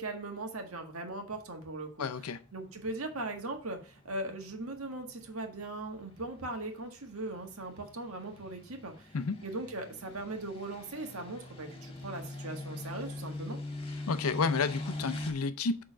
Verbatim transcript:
calmement, ça devient vraiment important pour le coup. Ouais, OK. Donc tu peux dire par exemple, heu: «Je me demande si tout va bien, on peut en parler quand tu veux, hein». C'est important vraiment pour l'équipe Mmh mh. et donc heu, ça permet de relancer et ça montre, bah, que tu prends la situation au sérieux tout simplement. OK, ouais, mais là, du coup, tu inclus l'équipe